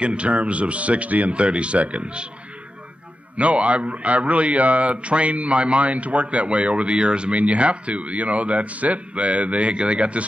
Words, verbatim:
in terms of sixty and thirty seconds. No, I, I really uh, trained my mind to work that way over the years. I mean, you have to. You know, that's it. They, they, they got this